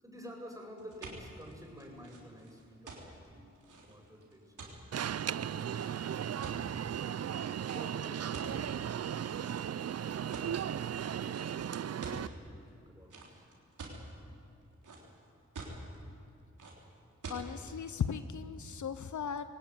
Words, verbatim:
So these are the, some of the things comes in my mind when I see the water things. Honestly speaking, so far